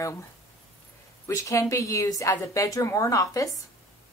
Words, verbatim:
room, which can be used as a bedroom or an office.